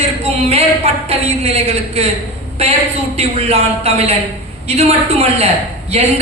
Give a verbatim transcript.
மேற்பட்ட நீர்நிலைகளுக்கு பெயர் சூட்டி உள்ளான் தமிழன். இது மட்டுமல்ல,